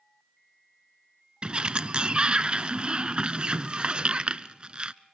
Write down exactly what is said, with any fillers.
(no speech)